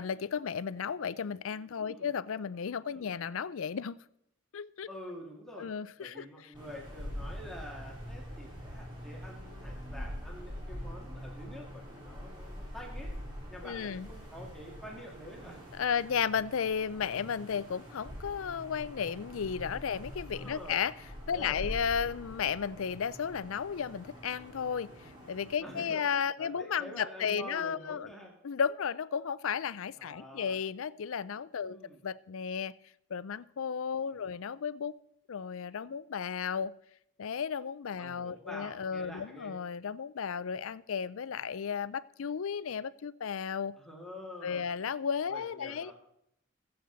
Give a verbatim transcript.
Là chỉ có mẹ mình nấu vậy cho mình ăn thôi, chứ Ừm. thật ra mình nghĩ hổng có nhà nào nấu vậy đâu. Ừ, đúng rồi, Ừ. bởi vì mọi người thường nói là Tết thì sẽ hạn chế ăn hải sản, ăn những cái món ở dưới nước bởi vì nó nó nó tanh ấy. Nhà bạn thì Ừm. không có cái quan niệm đấy hả? Ờ, nhà mình thì mẹ mình thì cũng hổng có quan niệm gì rõ ràng mấy cái việc đó Ờ, cả. Với lại, ồ. ơ, mẹ mình thì đa số là nấu do mình thích ăn thôi, tại vì cái cái, a, cái Là bún thích măng thấy thịt bạn ăn thì ngon, nó đúng không? ừm, đúng rồi, nó cũng hổng phải là hải sản À. gì, nó chỉ là nấu từ thịt Ừm. vịt nè, rồi măng khô, rồi nấu với bún, rồi, à, rau muống bào. Đấy, rau muống Măng bào, muống rồi bào, ừ, nghe lạ đúng ghê. rồi, rau muống bào rồi ăn kèm với lại, a, bắp chuối nè, bắp chuối bào, rồi, Ờ. à, lá quế, Ôi, nhiều đấy. nhỉ?